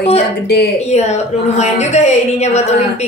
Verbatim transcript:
Iya gede. Iya lumayan juga ya ininya buat uh, Olimpik.